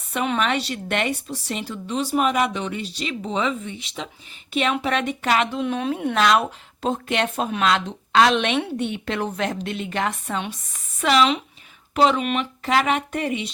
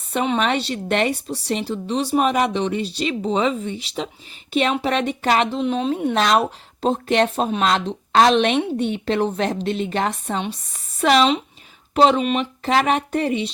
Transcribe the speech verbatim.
São mais de dez por cento dos moradores de Boa Vista, que é um predicado nominal, porque é formado, além de pelo verbo de ligação, são por uma característica